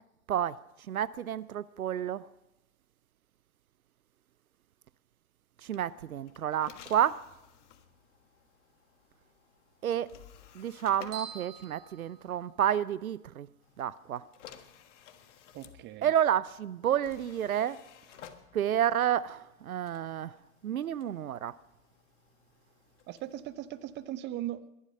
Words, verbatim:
poi ci metti dentro il pollo, ci metti dentro l'acqua e diciamo che ci metti dentro un paio di litri d'acqua. Ok. E lo lasci bollire per eh, minimo un'ora. Aspetta, aspetta, aspetta, aspetta un secondo.